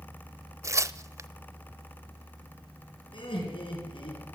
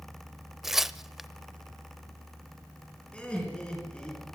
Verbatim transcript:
(no speech)